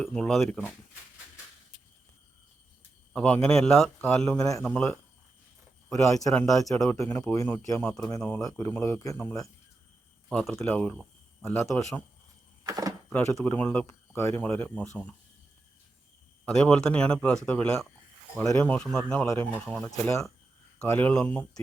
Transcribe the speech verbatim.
നുള്ളാതിരിക്കണം. അപ്പോൾ അങ്ങനെ എല്ലാ കാലിലും ഇങ്ങനെ നമ്മൾ ഒരാഴ്ച രണ്ടാഴ്ച ഇടവിട്ട് ഇങ്ങനെ പോയി നോക്കിയാൽ മാത്രമേ നമ്മളെ കുരുമുളകൊക്കെ നമ്മളെ പാത്രത്തിലാവുകയുള്ളൂ. അല്ലാത്ത പക്ഷം ഇപ്രാവശ്യത്തെ കുരുമുളകിൻ്റെ കാര്യം വളരെ മോശമാണ്. അതേപോലെ തന്നെയാണ് ഇപ്രാവശ്യത്തെ വിള. വളരെ മോശം എന്ന് പറഞ്ഞാൽ വളരെ മോശമാണ്. ചില കാലുകളിലൊന്നും